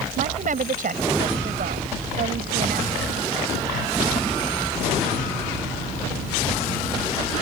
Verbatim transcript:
Might remember the check. Going to